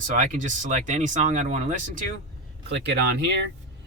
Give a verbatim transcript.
So I can just select any song I want to listen to, click it on here,